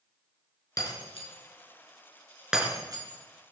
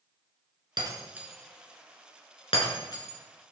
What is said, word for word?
(no speech)